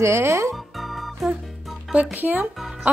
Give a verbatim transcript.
Bakayım.